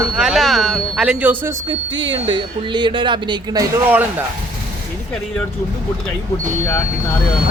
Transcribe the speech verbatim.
അല്ല Allen Jose script ചെയ്യുന്നുണ്ട്, പുള്ളിയുടെ ഒരു അഭിനയിക്കുന്നുണ്ട്, അതിന്റെ റോൾ ഉണ്ടാ എനിക്കറിയില്ല. ചുണ്ടും പൊട്ടി കൈ പൊട്ടി